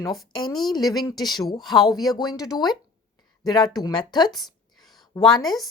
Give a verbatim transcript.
of any living tissue, how we are going to do it? There are two methods. One is